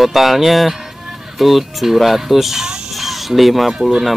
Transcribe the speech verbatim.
totalnya tujuh ratus lima puluh enam